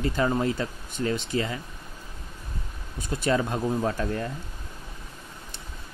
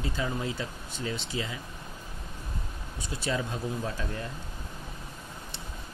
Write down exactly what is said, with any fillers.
Third मई तक syllabus किया है, उसको चार भागों में बांटा गया है।